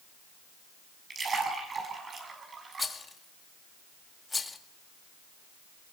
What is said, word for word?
(no speech)